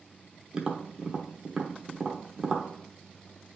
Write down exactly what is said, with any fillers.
(no speech)